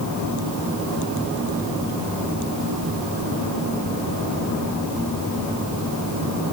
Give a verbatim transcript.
(no speech)